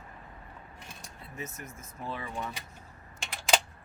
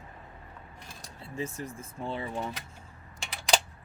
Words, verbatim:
And this is the smaller one.